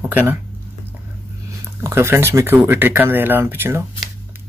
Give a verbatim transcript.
ఓకేనా? Okay friends, మీకు ఈ ట్రిక్ అనేది ఎలా అనిపించిందో